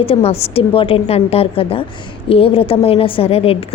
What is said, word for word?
అయితే must important అంటారు కదా, ఏ వ్రతమైనా సరే రెడ్